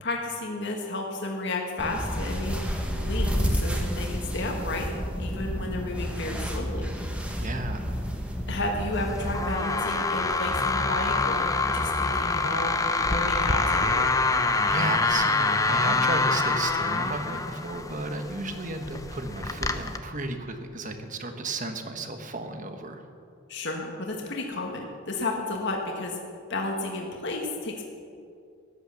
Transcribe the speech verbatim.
Practicing this helps them react fast to any leads so that they can stay upright even when they're moving very slowly. Yeah. Have you ever tried balancing in place on the bike or just thinking about learning how to? Yes. I've tried to stay still on my bike, but I usually end up putting my foot down pretty quickly because I can start to sense myself falling over. Sure, well, that's pretty common. This happens a lot because balancing in place takes